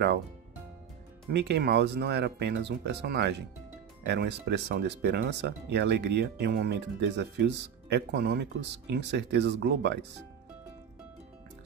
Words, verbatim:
Mickey Mouse não era apenas um personagem, era uma expressão de esperança e alegria em um momento de desafios econômicos e incertezas globais.